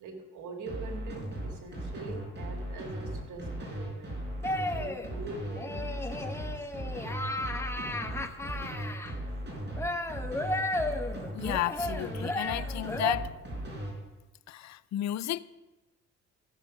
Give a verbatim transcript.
Like audio content essentially act as a stress management Hey! tool like Hey! Hey! Ah! Ha! Ha! Whoa! Whoa! Yeah, absolutely. And I think Whoa! that music